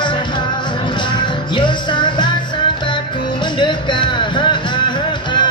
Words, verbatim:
Yo sahabat-sahabatku mendekat.